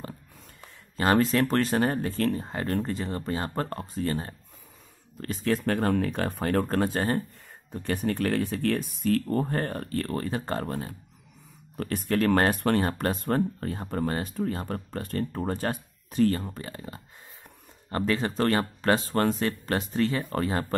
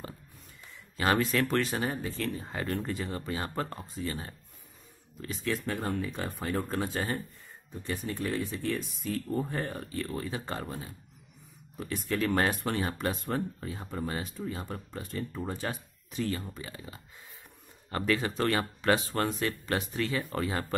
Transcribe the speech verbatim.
पर। यहाँ भी सेम पोजीशन है, लेकिन हाइड्रोजन की जगह पर यहाँ पर ऑक्सीजन है। तो इस केस में अगर हमने का फाइंड आउट करना चाहें तो कैसे निकलेगा, जैसे कि ये सी ओ है और ये ओ इधर कार्बन है, तो इसके लिए माइनस वन यहाँ प्लस वन और यहाँ पर माइनस टू, यहाँ पर plus ten, total charge three यहाँ पे आएगा। अब देख सकते हो यहाँ प्लस वन से प्लस थ्री है और यहाँ पर